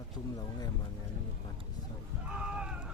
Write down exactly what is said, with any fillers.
tum lo nge ma nge ni pan sai